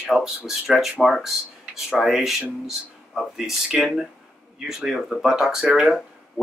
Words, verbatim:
helps with stretch marks, striations of the skin, usually of the buttocks area,